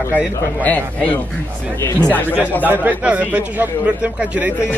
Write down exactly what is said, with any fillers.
Pra cá ele, pra ele marcar. É, é ele. O que, que você acha? Não, de repente eu jogo o primeiro tempo com a direita e